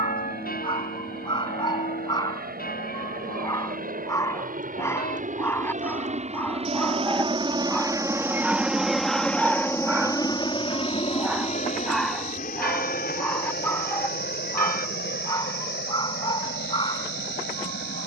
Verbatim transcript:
(no speech)